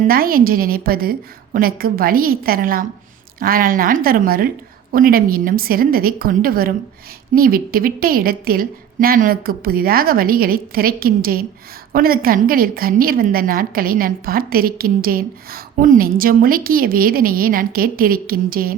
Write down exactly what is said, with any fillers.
வந்தாய் என்று நினைப்பது உனக்கு வலியை தரலாம். ஆனால் நான் தரும் அருள் உன்னிடம் இன்னும் சிறந்ததை கொண்டு வரும். நீ விட்டுவிட்ட இடத்தில் நான் உனக்கு புதிதாக வழிகளை திறக்கின்றேன். உனது கண்களில் கண்ணீர் வந்த நாட்களை நான் பார்த்திருக்கின்றேன். உன் நெஞ்சம் முழுக்கிய வேதனையை நான் கேட்டிருக்கின்றேன்.